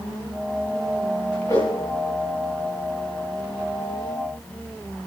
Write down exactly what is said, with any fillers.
(no speech)